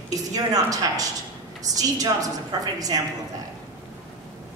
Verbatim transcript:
if you're not touched. Steve Jobs was a perfect example of that.